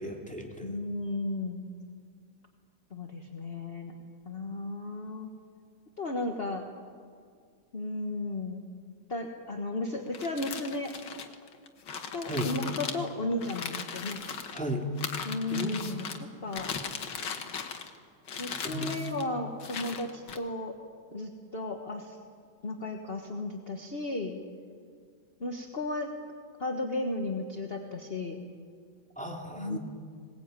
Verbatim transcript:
うーん、そうですね。何かな。あとはなんか、うーん、だ、あの、むす、うちは娘とはい。妹とお兄ちゃんなんですよね。はい。うーん、なんか、娘は友達とずっとあす仲良く遊んでたし、息子はカードゲームに夢中だったし、うああ、ん